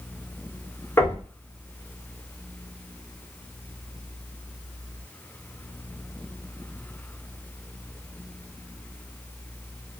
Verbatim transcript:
(no speech)